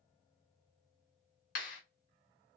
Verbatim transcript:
(no speech)